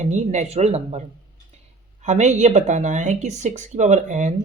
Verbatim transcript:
Any natural number. हमें ये बताना है कि सिक्स की पावर एन